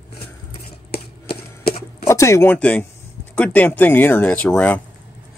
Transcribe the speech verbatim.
I'll tell you one thing. Good damn thing the internet's around.